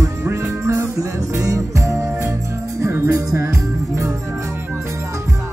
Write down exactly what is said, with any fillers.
would bring a blessing every time.